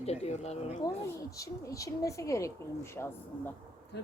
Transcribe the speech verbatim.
diyorlar onu. Onun için içilmesi gerekirmiş aslında.